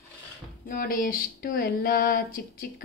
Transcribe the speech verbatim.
ನೋಡಿ ಎಷ್ಟು ಎಲ್ಲ ಚಿಕ್ಕ ಚಿಕ್ಕ